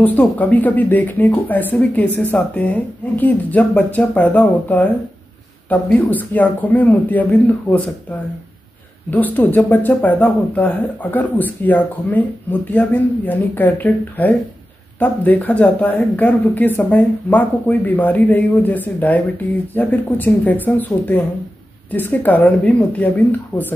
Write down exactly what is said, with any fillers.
दोस्तों कभी कभी देखने को ऐसे भी केसेस आते हैं कि जब बच्चा पैदा होता है तब भी उसकी आंखों में मोतियाबिंद हो सकता है। दोस्तों जब बच्चा पैदा होता है अगर उसकी आंखों में मोतियाबिंद यानी कैटरेक्ट है तब देखा जाता है गर्भ के समय माँ को कोई बीमारी रही हो जैसे डायबिटीज या फिर कुछ इन्फेक्शंस होते हैं जिसके कारण भी मोतियाबिंद हो सकता है।